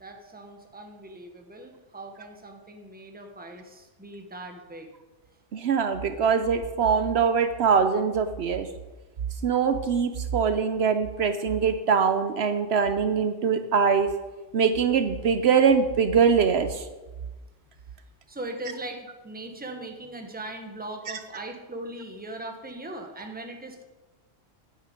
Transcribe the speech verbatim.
That sounds unbelievable. How can something made of ice be that big? Yeah, because it formed over thousands of years. Snow keeps falling and pressing it down and turning into ice, making it bigger and bigger layers. So it is like nature making a giant block of ice slowly year after year. And when it is